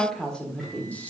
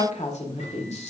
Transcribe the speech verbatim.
Sarcasm have been